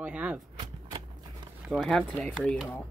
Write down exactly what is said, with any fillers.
I have. So I have today for you all.